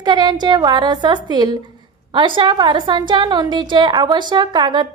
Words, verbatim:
शेतकऱ्यांचे वारस असतील अशा वारसांच्या नोंदीचे आवश्यक कागद